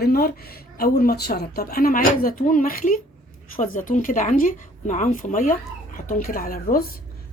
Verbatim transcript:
النار اول ما تشرب. طب انا معايا زيتون مخلي، شويه زيتون كده عندي ومعاهم في ميه، احطهم كده على الرز